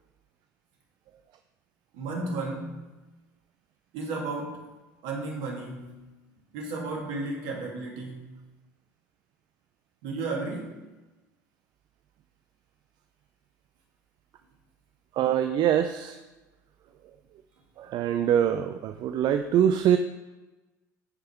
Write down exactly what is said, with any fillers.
Month one is about earning money. It's about building capability. Do you agree? Uh, yes, and uh, I would like to say